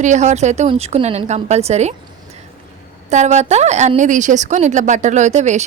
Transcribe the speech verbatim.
Three hours అయితే ఉంచుకున్నాను నేను కంపల్సరీ. తర్వాత అన్నీ తీసేసుకొని ఇట్లా బటర్లో అయితే వేసి